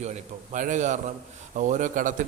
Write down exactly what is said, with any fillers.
ഇപ്പോൾ മഴ കാരണം ഓരോ കടത്തിൽ